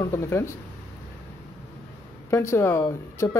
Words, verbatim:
ఉంటుంది friends friends చెప్పాను